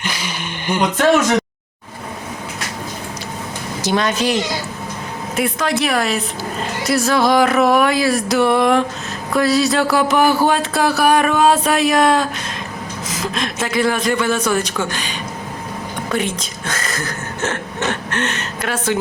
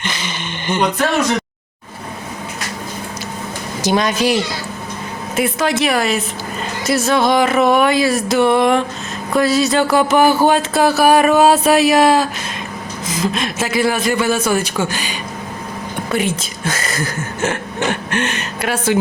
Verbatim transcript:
Оце вже... Тимофей, ты что делаешь? Ты загораешь, да? Кажись, такая погодка хорошая. Так він нас любить на сонечку. Прить. Красунь.